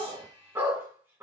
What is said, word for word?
(no speech)